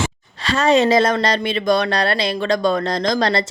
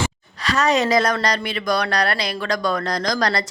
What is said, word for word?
Hi అండి. ఎలా ఉన్నారు? మీరు బాగున్నారా? నేను కూడా బాగున్నాను. మన